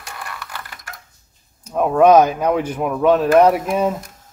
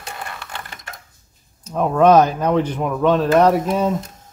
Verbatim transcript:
All right, now we just want to run it out again.